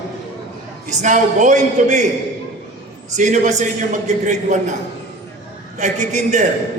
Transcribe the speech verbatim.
is now going to be, sino ba sa inyo mag-grade one na? Kay kikinder.